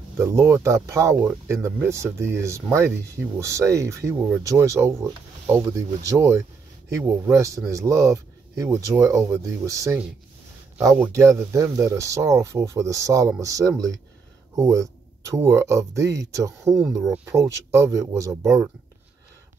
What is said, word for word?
The Lord thy power in the midst of thee is mighty. He will save. He will rejoice over, over thee with joy. He will rest in his love. He will joy over thee with singing. I will gather them that are sorrowful for the solemn assembly, who are, who are of thee, to whom the reproach of it was a burden.